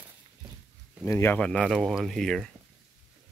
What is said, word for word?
And then you have another one here.